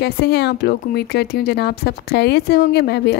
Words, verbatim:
कैसे हैं आप लोग? उम्मीद करती हूँ जनाब सब खैरियत से होंगे। मैं भी